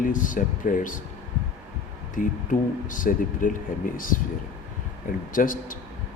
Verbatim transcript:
separates the two cerebral hemispheres, and just